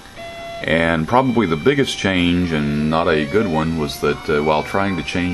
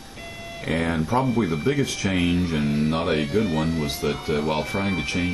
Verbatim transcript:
And probably the biggest change, and not a good one, was that uh, while trying to change